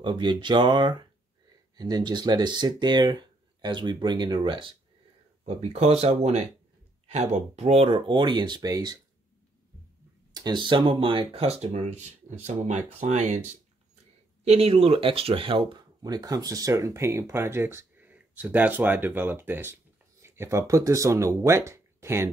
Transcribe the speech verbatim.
of your jar, and then just let it sit there as we bring in the rest. But because I want to have a broader audience base, and some of my customers and some of my clients, they need a little extra help when it comes to certain painting projects. So that's why I developed this. If I put this on the wet canvas,